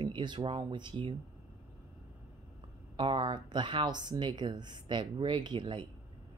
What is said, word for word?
is wrong with you are the house niggas that regulate